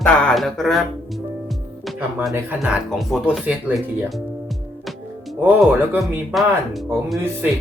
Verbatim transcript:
ตานะครับทำมาในขนาดของโฟโต้เซตเลยทีเดียวโอ้แล้วก็มีบ้านของมิวสิก